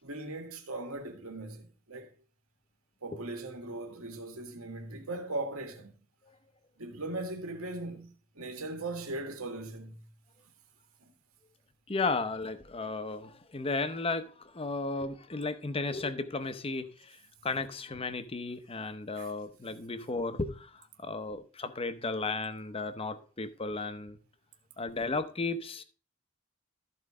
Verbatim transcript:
will need stronger diplomacy, like population growth, resources limit require cooperation. Diplomacy prepares nation for shared solution. Yeah, like uh, in the end, like uh, in like international diplomacy connects humanity, and uh, like before uh, separate the land, uh, not people, and uh, dialogue keeps